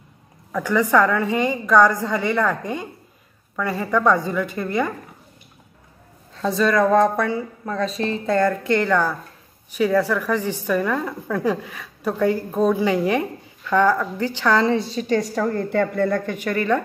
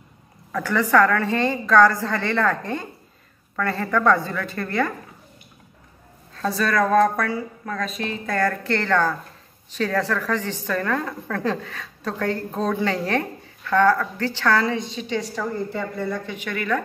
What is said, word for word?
आतलं सारण हे गार झालेलं आहे, पण हे आता बाजूला ठेवूया। हा जो रवा आपण मगाशी तयार केला शिऱ्यासारखाच दिसतोय ना, पण तो काही गोड नाही आहे। हा अगदी छान अशी टेस्ट येते आपल्याला कचोरीला।